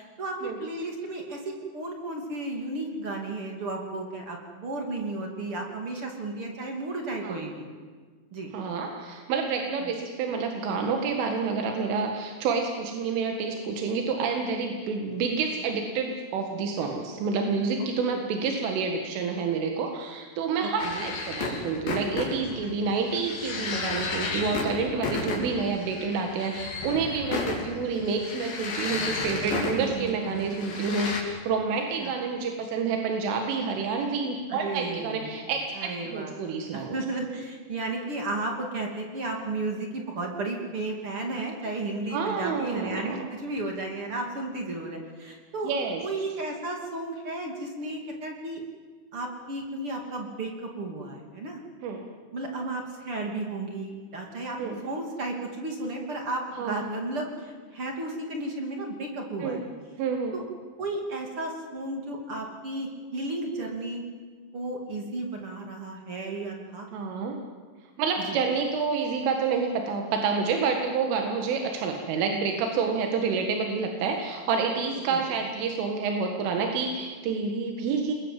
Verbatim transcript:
तो आपकी प्लेलिस्ट में ऐसे कौन-कौन से यूनिक गाने हैं जो आपको क्या आप बोर नहीं होती, आप हमेशा सुनती हैं, चाहे मूड चाहे कोई भी? जी। हाँ, मतलब रेगुलर बेसिस पे मतलब गानों के बारे में अगर आप मेरा चॉइस पूछेंगी, मेरा टेस्ट पूछेंगी तो I am very be biggest addicted of the songs. मतलब म्यूज़िक की तो मैं ओके, बिगेस्ट वाली एडिक्शन है मेरे को। तो मैं हर ओके, टाइप का गाना सुनती हूँ, लाइक एटीज़ के भी, नाइंटीज़ के भी मैं गाने सुनती हूँ और करंट वाले जो भी नए अपडेटेड आते हैं, उन्हें भी मैं सुनती हूँ, रीमेक्स मैं सुनती हूँ, कुछ फेवरेट सिंगर्स के मैं गाने सुनती हूँ, रोमांटिक गाने मुझे पसंद है, पंजाबी, हरियाणवी, ऑल टाइप के गाने अरे! एक्सेप्ट अरे वाह! भोजपुरी सॉन्ग्स। यानी कि आप कहते हैं कि आप म्यूज़िक की बहुत बड़ी फे फैन हैं, चाहे हिंदी, पंजाबी, हरियाणवी हाँ, कुछ भी हो जाए, है ना? आप सुनती ज़रूर हैं। तो कोई यस। एक ऐसा सॉन्ग है जिसने कहते हैं कि आपकी क्योंकि आपका ब्रेकअप हुआ है, है ना? हुँ, मतलब अब आप सैड भी होंगी अ, चाहे आप हुँ, सॉन्ग्स चाहे कुछ भी सुने पर आप गा हाँ, मतलब हैं तो उसी कंडीशन में ना ब्रेकअप हुआ हुँ, है। हुँ, तो हुँ। कोई ऐसा सॉन्ग जो आपकी हीलिंग जर्नी को ईज़ी बना रहा है या था? हाँ, मतलब जी। जर्नी तो ईज़ी का तो नहीं पता पता मुझे, बट वो गाना मुझे अच्छा लगता है। लाइक ब्रेकअप सॉन्ग है तो रिलेटेबल भी लगता है और एटीज़ का जी। शायद ये सॉन्ग है बहुत पुराना कि तेरी भीगी